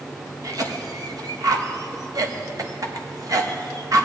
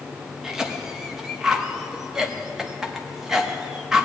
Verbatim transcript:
(no speech)